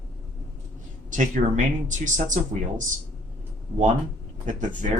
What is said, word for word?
Take your remaining two sets of wheels, one at the very